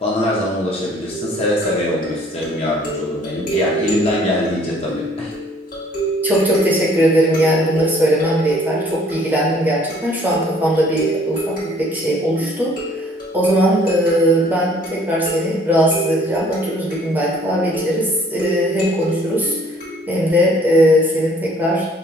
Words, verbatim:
Bana her zaman ulaşabilirsin. Seve seve yolunu isterim, yardımcı olur benim. Eğer elimden geldiğince tabii. Çok çok teşekkür ederim. Yani bunları söylemem bile yeterli. Çok bilgilendim gerçekten. Şu an kafamda bir ufak bir şey oluştu. O zaman e, ben tekrar seni rahatsız edeceğim. Otururuz bir gün belki kahve içeriz. E, hem konuşuruz hem de e, senin tekrar